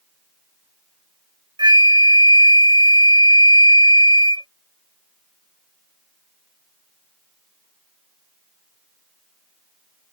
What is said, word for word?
(no speech)